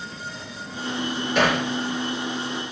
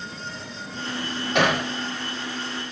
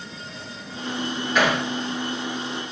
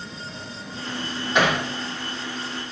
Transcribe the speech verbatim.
(no speech)